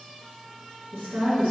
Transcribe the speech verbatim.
The sky was